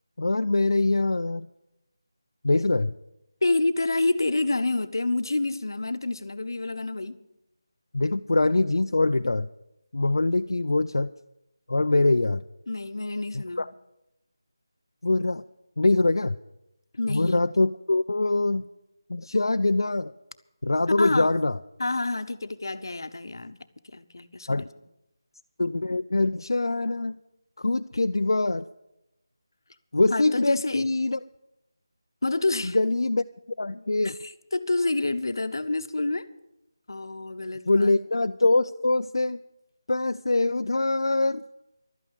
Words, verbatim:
और मेरे यार, नहीं सुना है? तेरी तरह ही तेरे गाने होते हैं, मुझे नहीं सुना, मैंने तो नहीं सुना कभी ये वाला गाना भाई। देखो, पुरानी जीन्स और गिटार, मोहल्ले की वो छत, और मेरे यार। नहीं मैंने नहीं सुना। बुरा, बुरा, नहीं सुना क्या? वो नहीं। रातों को जागना, रातों को हाँ जागना, हाँ हाँ हाँ, ठीक है ठीक है, आ गया, याद आ गया, आ गया, क्या क्या क्या सुना। हट, सुबह घर जाना, कूद के दीवार, वो हाँ तो सिगरेट जैसे, पीना, मतलब तू गली में जाके, तो तू सिगरेट पीता था अपने स्कूल में? ओ गलत वो बात। लेना दोस्तों से पैसे उधार,